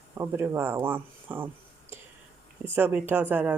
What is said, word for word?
obryłała. O. I sobie to zaraz